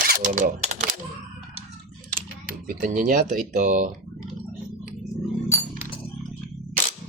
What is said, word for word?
Mga bro. Higpitan niya niya to ito.